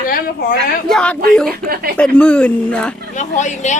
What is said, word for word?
แล้วมาขอแล้วยอดวิวเป็นหมื่นนะมาขออีกแล้ว